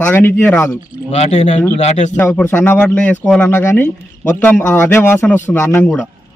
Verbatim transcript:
తాగనీకి రాదు. ఇప్పుడు సన్న వాటిలో వేసుకోవాలన్నా కానీ మొత్తం అదే వాసన వస్తుంది అన్నం కూడా.